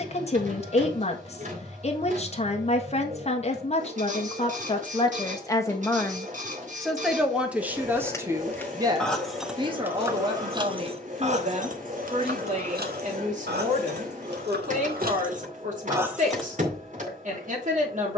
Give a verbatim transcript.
continued eight months, in which time my friends found as much love in Klopstock's letters as in mine. Since they don't want to shoot us too, yet, these are all the weapons I'll need. Two of them, Bertie Blaine and Moose Morden, were playing cards for small stakes. An infinite number